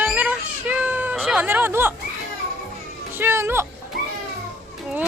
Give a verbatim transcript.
내려와. 슈, 슈 안 내려와. 누워. 슈 누워. 오.